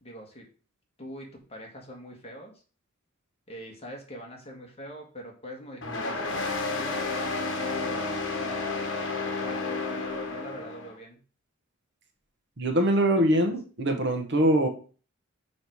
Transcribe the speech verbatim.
Digo, si tú y tu pareja son muy feos eh, y sabes que van a ser muy feos, pero puedes modificar. La verdad lo veo bien. Yo también lo veo bien. De pronto,